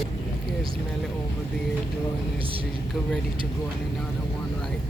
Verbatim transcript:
Here's Melly over there doing this. She's ready to go on another one right